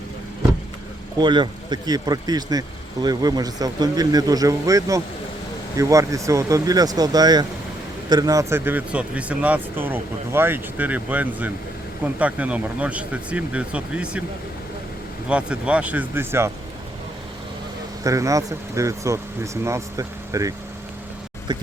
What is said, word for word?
Колір такий практичний, коли вимажеться автомобіль, не дуже видно. І вартість цього автомобіля складає тринадцять дев'ятсот вісімнадцятого року, два і чотири бензин. Контактний номер нуль шістдесят сім дев'ятсот вісім двадцять два шістдесят. тринадцять дев'ятсот вісімнадцятий рік.